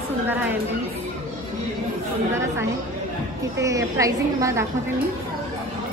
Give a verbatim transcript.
सुंदर आहे एंट्रन्स, सुंदरच आहे. तिथे प्राइसिंग तुम्हाला दाखवते मी.